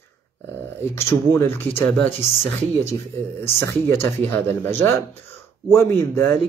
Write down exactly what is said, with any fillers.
يكتبون الكتابات السخية السخية في هذا المجال. ومن ذلك